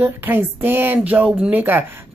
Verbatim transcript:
Can't stand Joe, nigga.